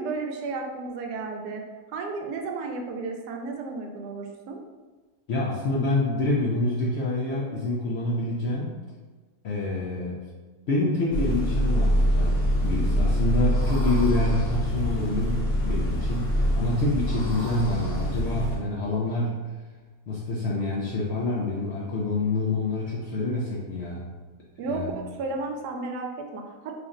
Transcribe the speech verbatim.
Böyle bir şey aklımıza geldi. Hangi, ne zaman yapabiliriz? Sen ne zaman uygun olursun? Ya aslında ben direkt önümüzdeki aya izin kullanabileceğim. Ee, Benim tek bir endişem var burada. Birisi. Aslında çok iyi bir rehabilitasyon olabilir benim için. Ama tek bir çekincem var. Acaba yani halamlar nasıl desem yani şey yaparlar mı? Benim alkol bağımlılığımı onlara çok söylemesek mi ya? Yok Yani yok, söylemem, sen merak etme. Hatta